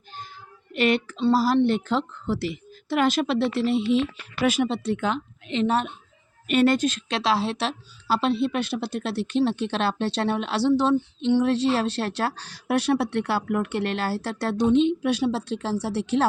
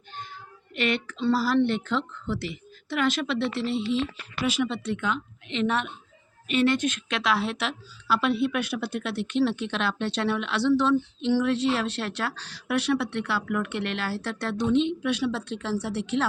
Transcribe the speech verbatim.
एक महान लेखक होते. तर अशा पद्धतीने ही प्रश्नपत्रिका येणार येण्याची शक्यता आहे. तर आपण ही प्रश्नपत्रिका देखील नक्की करा. आपल्या चॅनलवर अजून दोन इंग्रजी या विषयाच्या प्रश्नपत्रिका अपलोड केलेल्या आहेत, तर त्या दोन्ही प्रश्नपत्रिकांचा देखील